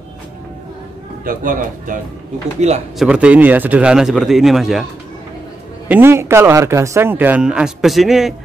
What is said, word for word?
Sudah kuat mas, sudah cukupilah. Seperti ini ya, sederhana seperti ini mas ya. Ini kalau harga seng dan asbes ini